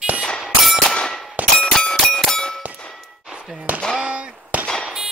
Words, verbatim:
Stand by.